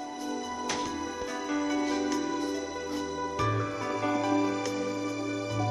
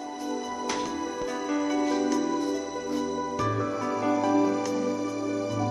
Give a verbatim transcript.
(no speech)